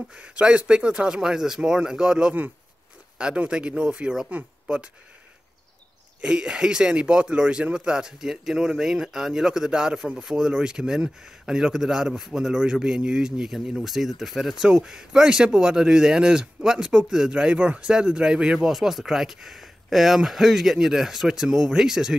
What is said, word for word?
So I was speaking to the transfer manager this morning, and God love him, I don't think he'd know if you were up him, but he he's saying he bought the lorries in with that. Do you, do you know what I mean? And you look at the data from before the lorries came in, and you look at the data when the lorries were being used, and you can you know see that they're fitted. So very simple. What I do then is went and spoke to the driver. Said to the driver, "Here, boss, what's the crack? Um, who's getting you to switch them over?" He says, "Who?"